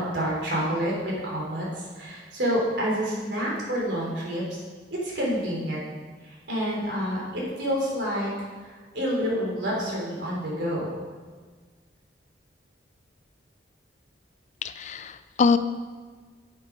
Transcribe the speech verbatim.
dark chocolate with almonds. So, as a snack for long trips, it's convenient and uh, it feels like a little luxury on the go.